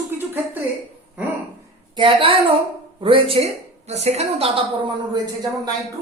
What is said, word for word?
কিছু ক্ষেত্রে হুম ক্যাটায়নও রয়েছে, সেখানেও দাতা পরমাণু রয়েছে, যেমন নাইট্রো